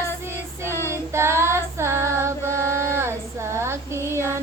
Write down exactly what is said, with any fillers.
Sisita sa basakian